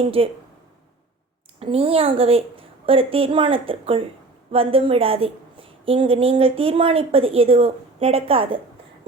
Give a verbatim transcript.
என்று நீயாகவே ஒரு தீர்மானத்திற்குள் வந்தும் விடாதே. இங்கு நீங்கள் தீர்மானிப்பது எதுவோ நடக்காது.